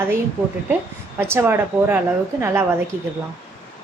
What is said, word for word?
அதையும் போட்டுட்டு பச்சை வாடை போகிற அளவுக்கு நல்லா வதக்கிக்கிடலாம்.